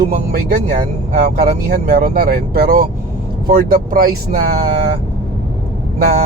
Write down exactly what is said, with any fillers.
Lumang may ganyan, uh, karamihan meron na rin, pero for the price na na